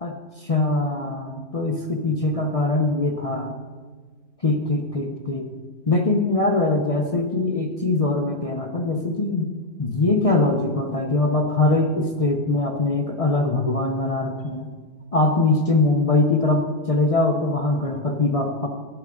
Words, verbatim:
अच्छा, तो इसके पीछे का कारण ये था। ठीक ठीक ठीक ठीक। लेकिन यार, जैसे कि एक चीज और मैं कह रहा था, जैसे कि ये क्या लॉजिक होता है कि मतलब हर एक स्टेट में अपने एक अलग भगवान बना रखे हैं। आप नीचे मुंबई की तरफ चले जाओ तो वहाँ गणपति बापा